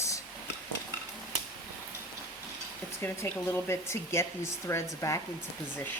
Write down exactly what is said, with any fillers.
It's going to take a little bit to get these threads back into position.